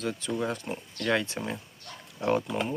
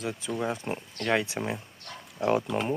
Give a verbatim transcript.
За цю весну яйцями. А от маму